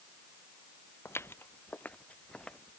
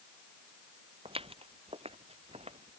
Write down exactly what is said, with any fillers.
(no speech)